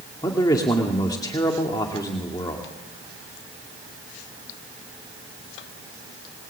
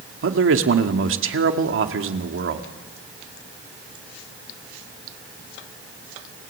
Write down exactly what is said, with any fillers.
Butler is one of the most terrible authors in the world.